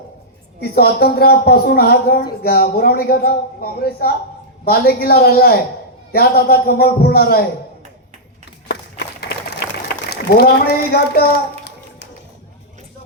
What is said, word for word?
की स्वातंत्र्यापासून हा गट बोरावणी गट हा काँग्रेसचा बालेकिल्ला राहिला आहे, त्यात आता कमल फुलणार आहे. बोरावणी गट